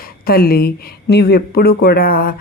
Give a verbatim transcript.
తల్లి, నీవెప్పుడు కూడా